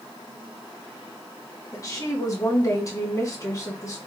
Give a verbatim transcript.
that she was one day to be mistress of the